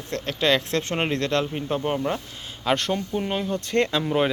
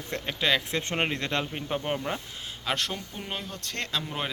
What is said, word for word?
একটা exceptional digital print পাবো আমরা। আর সম্পূর্ণই হচ্ছে এমব্রয়ডারি।